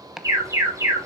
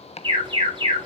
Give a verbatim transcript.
(no speech)